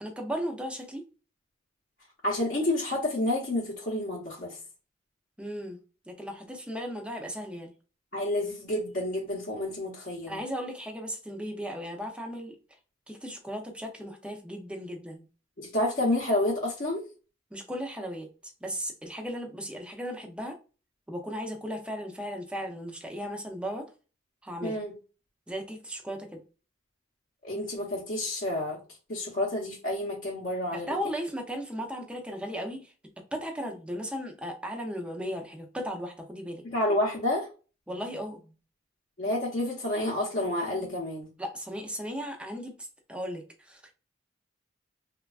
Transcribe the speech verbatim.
انا كبر الموضوع شكلي. عشان انتي مش حاطه في دماغك انك تدخلي المطبخ بس. امم لكن لو حطيت في دماغي الموضوع هيبقى سهل يعني. لذيذ جدا جدا فوق ما انتي انا متخيله. عايزه اقول لك حاجه بس تنبهي بيها قوي، انا بعرف اعمل كيكه الشوكولاته بشكل محترف جدا جدا. انتي بتعرفي تعملي حلويات اصلا؟ مش كل الحلويات، بس الحاجه اللي انا بصي الحاجه اللي انا بحبها وبكون عايزه اكلها فعلا فعلا فعلا ومش لاقيها مثلا بره، هعملها. امم. زي كيكه الشوكولاته كده. انتي ما اكلتيش آه، كيكه الشوكولاته دي في اي مكان بره اكلتها والله عجبتك؟ في مكان، في مطعم كده كان غالي قوي. القطعه كانت مثلا آه، اعلى من أربعمية ولا حاجه، القطعه الواحده خدي بالك. قطعه الواحده؟ والله اه. اللي هي تكلفه صنايع اصلا واقل كمان. لا، صينيه الصينيه عندي بتست... اقول لك.